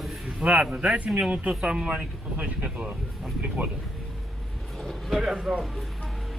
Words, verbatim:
Ладно, дайте мне вот тот самый маленький кусочек этого антрикота.